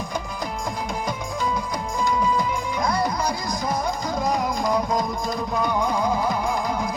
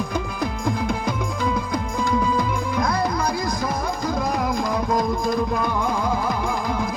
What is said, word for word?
મારી સાથ રામ બહુ દરબાર